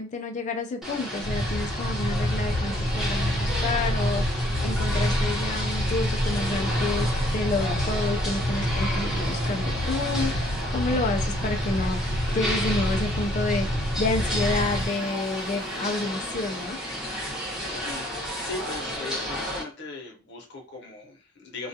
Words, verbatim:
no llegar a ese punto, o sea, tienes como una regla de cuánto te van a costar o encontraste ya un curso que más antes te lo da todo, que no tienes que ir buscando tú. ¿Cómo lo haces para que no llegues de nuevo a ese punto de, de ansiedad, de, de abrumación, ¿no? Sí, pues eh, básicamente busco como, digamos,